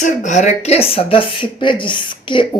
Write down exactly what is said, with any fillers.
घर के सदस्य पे जिसके